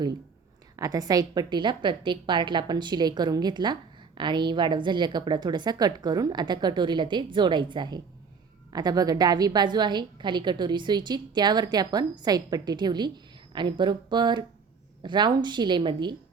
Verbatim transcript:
होईल. आता साईड पट्टीला प्रत्येक पार्टला आपण शिलाई करून घेतला आणि वाढव झालेला कपडा थोडासा कट करून आता कटोरीला ते जोडायचं आहे. आता बघा डावी बाजू आहे खाली कटोरी सुईची, त्यावरती आपण साईड पट्टी ठेवली आणि बरोबर राऊंड शिलाईमध्ये